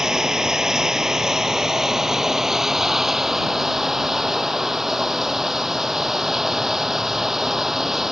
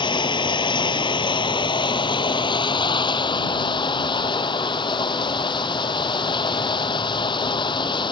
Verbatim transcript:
(no speech)